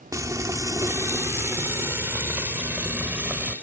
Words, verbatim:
(no speech)